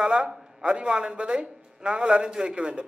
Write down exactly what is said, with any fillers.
அறிவான் என்பதை நாங்கள் அறிந்து வைக்க வேண்டும்.